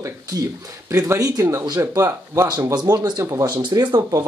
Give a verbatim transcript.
Такие предварительно уже по вашим возможностям, по вашим средствам, по